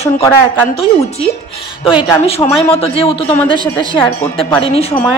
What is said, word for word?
করা একান্তই উচিত। তো এটা আমি সময় মতো যেহেতু তোমাদের সাথে শেয়ার করতে পারিনি, সময়